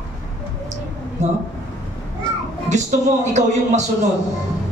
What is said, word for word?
No? Gusto mo ikaw yung masunod.